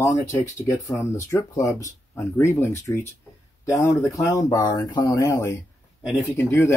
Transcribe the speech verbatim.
how long it takes to get from the strip clubs on Grieveling Street down to the Clown Bar in Clown Alley. And if you can do that,